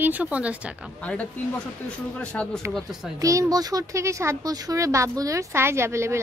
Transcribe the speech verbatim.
তিনশো পঞ্চাশ টাকা। আর এটা তিন বছর থেকে শুরু করে সাত বছর বাচ্চা সাইজ, তিন বছর থেকে সাত বছরের বাবুদের সাইজ অ্যাভেলেবেল।